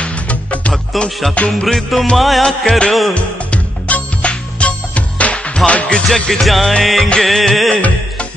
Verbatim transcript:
भक्तों शाकुम्भरी तुम आया करो, भाग जग जाएंगे।